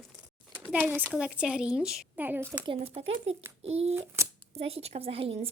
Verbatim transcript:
Далі у нас колекція Грінч. Далі ось такий у нас пакетик і засічка взагалі не